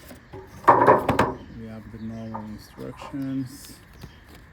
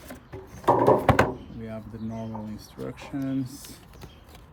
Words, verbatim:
We have the normal instructions.